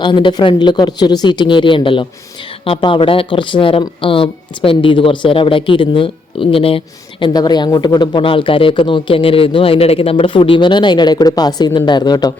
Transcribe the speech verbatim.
അതിൻ്റെ ഫ്രണ്ടിൽ കുറച്ചൊരു സീറ്റിംഗ് ഏരിയ ഉണ്ടല്ലോ. അപ്പോൾ അവിടെ കുറച്ച് നേരം സ്പെൻഡ് ചെയ്തു. കുറച്ച് നേരം അവിടേക്ക് ഇരുന്ന് ഇങ്ങനെ എന്താ പറയുക, അങ്ങോട്ടും ഇങ്ങോട്ടും പോകുന്ന ആൾക്കാരെയൊക്കെ നോക്കി അങ്ങനെ ഇരുന്നു. അതിൻ്റെ ഇടയ്ക്ക് നമ്മുടെ ഫുഡി മനോൻ അതിൻ്റെ ഇടയിൽ കൂടി പാസ് ചെയ്യുന്നുണ്ടായിരുന്നു കേട്ടോ.